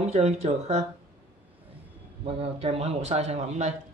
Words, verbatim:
chơi trượt ha. Và kèm hai bộ size sản phẩm đây.